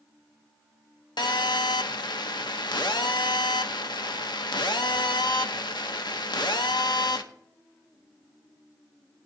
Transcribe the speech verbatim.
(no speech)